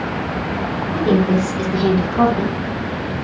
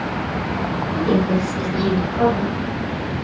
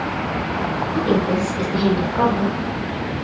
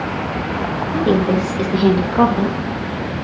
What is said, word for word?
I think this is the Henry problem.